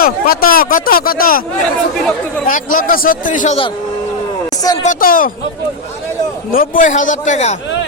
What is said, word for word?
কত কত কত এক লক্ষ ছত্রিশ হাজার কত নব্বই হাজার টাকা।